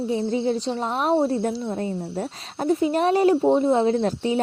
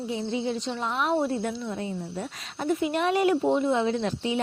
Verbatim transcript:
കേന്ദ്രീകരിച്ചുള്ള ആ ഒരു ഇതെന്ന് പറയുന്നത് അത് ഫിനാലയിൽ പോലും അവർ നിർത്തിയില്ല